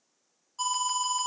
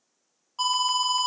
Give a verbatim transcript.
(no speech)